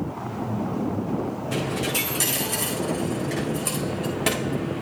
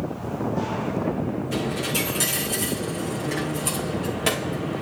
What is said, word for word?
(no speech)